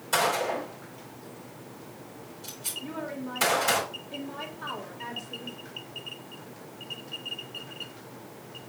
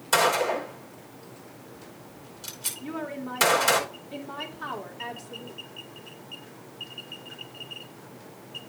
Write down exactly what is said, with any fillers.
You are in my power, in my power, absolute.